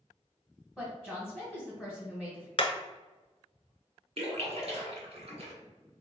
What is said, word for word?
But John Smith is the person who made the